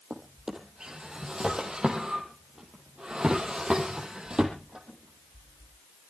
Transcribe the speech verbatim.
(no speech)